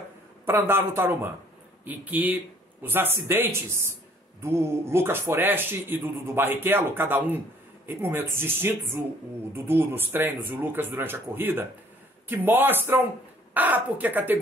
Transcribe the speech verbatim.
para andar no Tarumã. E que os acidentes do Lucas Foreste e do Dudu Barrichello, cada um em momentos distintos, o, o Dudu nos treinos e o Lucas durante a corrida, que mostram, ah, porque a categoria